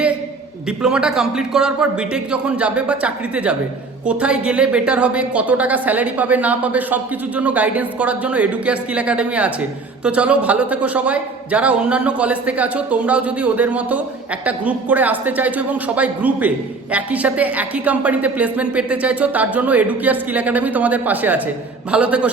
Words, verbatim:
ডিপ্লোমাটা complete করার পর B Tech যখন যাবে বা চাকরিতে যাবে, কোথায় গেলে বেটার হবে, কত টাকা স্যালারি পাবে না পাবে, সব কিছুর জন্য গাইডেন্স করার জন্য এডুকেয়ার স্কিল একাডেমি আছে। তো চলো ভালো থেকো সবাই। যারা অন্যান্য কলেজ থেকে আছো তোমরাও যদি ওদের মতো একটা গ্রুপ করে আসতে চাইছো এবং সবাই গ্রুপে একই সাথে একই কোম্পানিতে প্লেসমেন্ট পেতে চাইছো, তার জন্য এডুকেয়ার স্কিল একাডেমি তোমাদের পাশে আছে। ভালো থেকো।